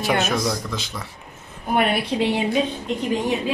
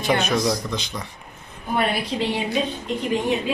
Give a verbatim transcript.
çalışıyoruz arkadaşlar. Umarım iki bin yirmi bir iki bin yirmi